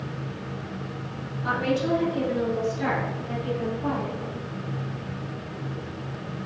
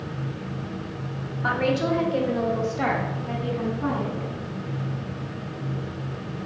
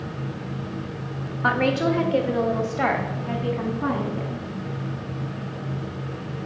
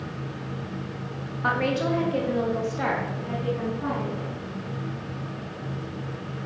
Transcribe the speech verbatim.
Aunt Rachel had given a little start, had become quiet.